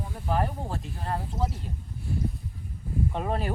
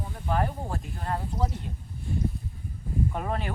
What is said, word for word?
અમે ભાઈ બહુ વધી ગયો આ તો ચોદી છે કલ્લો ને